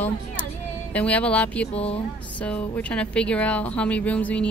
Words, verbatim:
and we have a lot of people, so we're trying to figure out how many rooms we need.